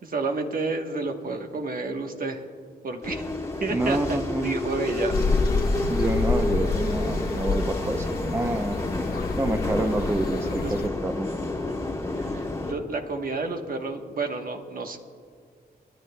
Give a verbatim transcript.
Solamente se los puede comer usted, porque No, dijo ella. yo no, yo no, no voy por cosas. Ah, no me quedaron horribles, hay que aceptarlo. La comida de los perros, bueno, no, no sé.